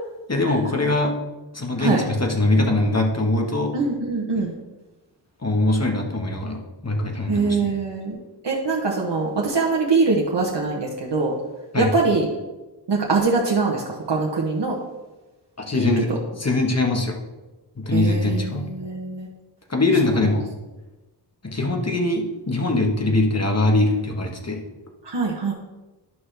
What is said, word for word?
いやでもこれがその現地のはい。人たちの見方なんだって思うと、うんうんうん。面白いなと思いながら毎回頼んへでましえ。え、なんかその、私あんまりビールに詳しくないんですけど、た。はい。やっぱり、なんか味が違うんですか？他の国の味全然、ビールと。全然違いますよ。本当へに全然違う。なんえ。かビールの中でも、そうなんですね。基本的に日本で売ってるビールってラガービールって呼ばれてて、はいはい。